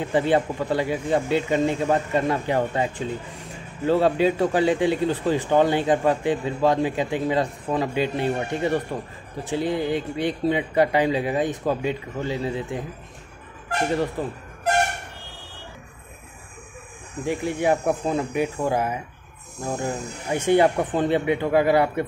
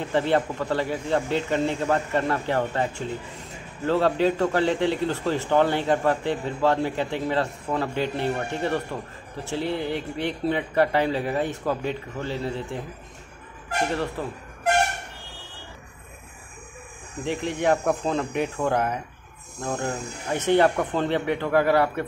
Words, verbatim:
तभी आपको पता लगेगा कि अपडेट करने के बाद करना क्या होता है। एक्चुअली लोग अपडेट तो कर लेते हैं लेकिन उसको इंस्टॉल नहीं कर पाते, फिर बाद में कहते हैं कि मेरा फ़ोन अपडेट नहीं हुआ। ठीक है दोस्तों, तो चलिए एक एक मिनट का टाइम लगेगा, इसको अपडेट हो लेने देते हैं। ठीक है दोस्तों, देख लीजिए आपका फ़ोन अपडेट हो रहा है और ऐसे ही आपका फ़ोन भी अपडेट होगा। अगर आपके